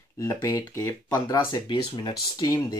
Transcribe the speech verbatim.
लपेट के पंद्रह से बीस मिनट स्टीम दें।